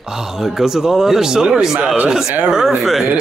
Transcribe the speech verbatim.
Oh, it goes with all the other silver stuff. That's perfect. Dude.